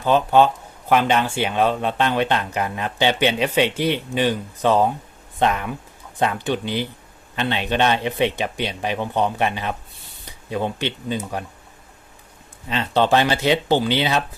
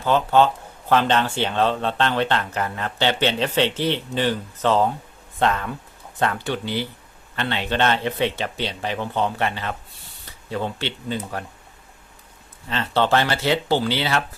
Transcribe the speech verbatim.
เพราะเพราะความดังเสียงเราเราตั้งไว้ต่างกันนะครับแต่เปลี่ยนเอฟเฟกต์ที่หนึ่ง สอง สาม สามจุดนี้อันไหนก็ได้เอฟเฟกต์จะเปลี่ยนไปพร้อมๆกันนะครับเดี๋ยวผมปิดหนึ่งก่อนอ่ะต่อไปมาเทสปุ่มนี้นะครับ